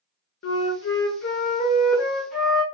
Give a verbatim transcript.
(no speech)